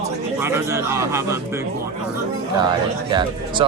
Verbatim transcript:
Rather than uh, have a big block. Got it. Yeah. So